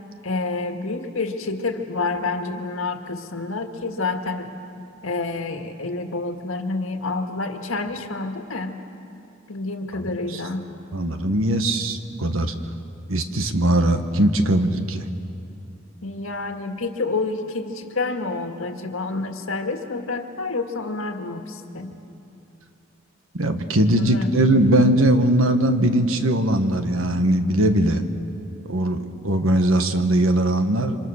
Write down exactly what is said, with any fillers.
Eee, büyük bir çete var bence bunun arkasında ki zaten eee ele doladılar, hani aldılar. İçeride şu an değil mi? Bildiğim kadarıyla. Sanırım yes. Bu kadar istismara kim çıkabilir ki? Yani peki o kedicikler ne oldu acaba? Onları serbest mi bıraktılar yoksa onlar da mı hapiste? Ya bir kediciklerin bence onlardan bilinçli olanlar yani bile bile or organizasyonda yer alanlar